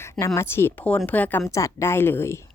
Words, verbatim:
นำมาฉีดพ่นเพื่อกำจัดได้เลย